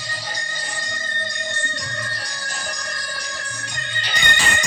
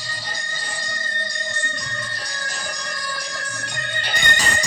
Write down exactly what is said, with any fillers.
(no speech)